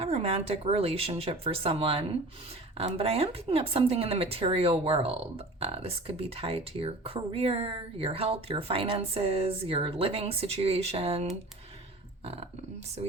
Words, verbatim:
a romantic relationship for someone. Um, but I am picking up something in the material world. Uh, this could be tied to your career, your health, your finances, your living situation. Um, so we